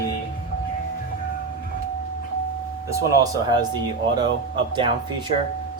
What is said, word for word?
This one also has the auto up-down feature,